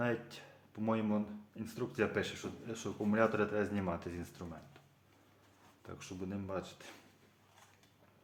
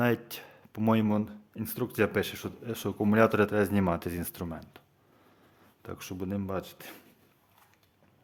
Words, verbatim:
Навіть, по-моєму, інструкція пише, що, що акумулятори треба знімати з інструменту. Так що будемо бачити.